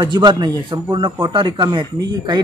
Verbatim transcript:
अजिबात नाही आहे. संपूर्ण कोटा रिकामे आहेत. मी काही